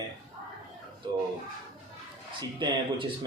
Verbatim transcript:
तो सीखते हैं कुछ इसमें।